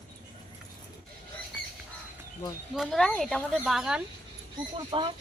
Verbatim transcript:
বন্ধুরা এটা আমাদের বাগান, পুকুর পাড়।